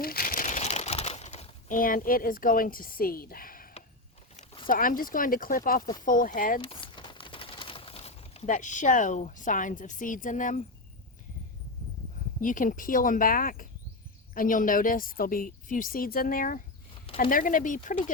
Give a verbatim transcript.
and it is going to seed. So I'm just going to clip off the full heads that show signs of seeds in them. You can peel them back and you'll notice there'll be a few seeds in there, and they're going to be pretty good